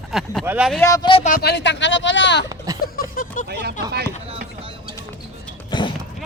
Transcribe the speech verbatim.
Walang iya, pre. Papalitan ka na pala. Kaya patay.